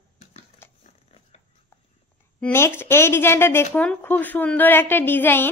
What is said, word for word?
Next এই ডিজাইনটা দেখুন, খুব সুন্দর একটা ডিজাইন।